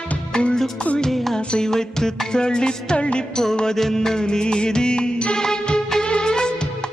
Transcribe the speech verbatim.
உள்ளுக்குள்ளே ஆசை வைத்து தள்ளி தள்ளி போவதென்ன நீதி?